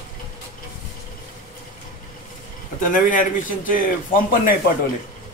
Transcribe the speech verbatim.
आता नवीन ऍडमिशनचे फॉर्म पण नाही पाठवले.